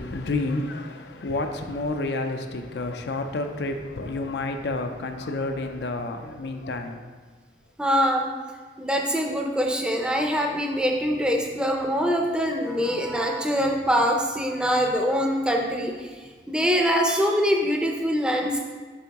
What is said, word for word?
Dream. What's more realistic? A shorter trip you might uh, consider in the meantime. Ah, that's a good question. I have been waiting to explore more of the na- natural parks in our own country. There are so many beautiful landscapes